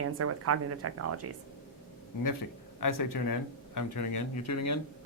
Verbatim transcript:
answer with cognitive technologies. Nifty. I say tune in. I'm tuning in. You tuning in?